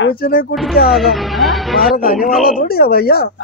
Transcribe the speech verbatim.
बेचने को क्या आगा, मार खाने वाला थोड़ी है भैया।